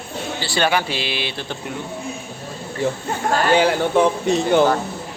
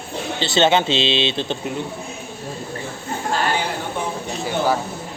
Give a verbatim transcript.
Ya, silakan ditutup dulu. Yo. Ya lek nutup bingung.